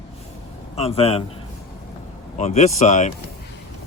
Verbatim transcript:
And then on this side,